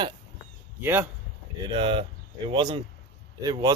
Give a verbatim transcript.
Yeah, it uh, it wasn't, it wasn't.